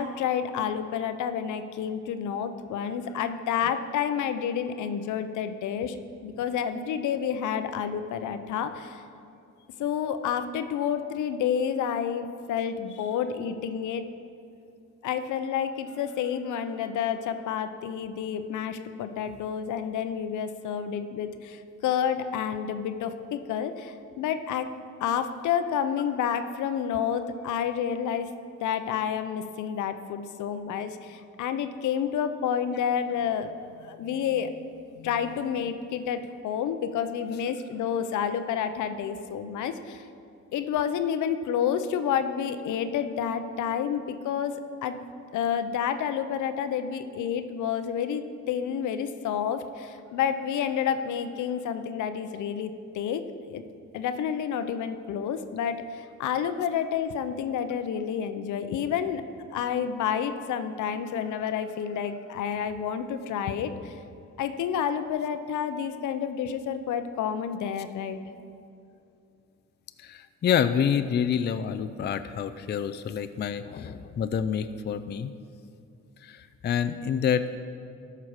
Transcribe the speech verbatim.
tried aloo paratha when I came to North once. At that time, I didn't enjoy the dish because every day we had aloo paratha. So after two or three days, I felt bored eating it. I felt like it's the same one, the chapati, the mashed potatoes, and then we were served it with curd and a bit of pickle. But I, after coming back from north, I realized that I am missing that food so much, and it came to a point that uh, we tried to make it at home because we missed those aloo paratha days so much. It wasn't even close to what we ate at that time because at uh, that aloo paratha that we ate was very thin, very soft, but we ended up making something that is really thick. It, definitely not even close, but aloo paratha is something that I really enjoy. Even I buy it sometimes whenever I feel like I, I want to try it. I think aloo paratha, these kind of dishes are quite common there, right? Yeah, we really love aloo paratha out here also. Like my mother make for me, and in that